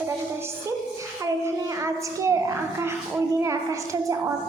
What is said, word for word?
দেখাতে এসেছি। আর এখানে আজকে আকাশ, ওই দিনের আকাশটা যে অত